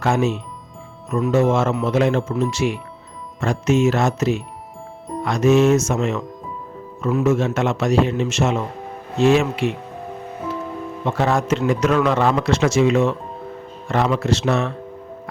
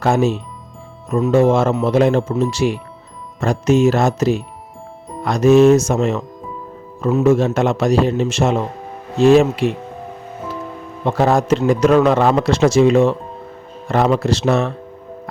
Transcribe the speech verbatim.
కానీ రెండో వారం మొదలైనప్పటి నుంచి ప్రతి రాత్రి అదే సమయం రెండు గంటల పదిహేను నిమిషాలు ఏఎంకి ఒక రాత్రి నిద్రలో ఉన్న రామకృష్ణ చెవిలో, రామకృష్ణ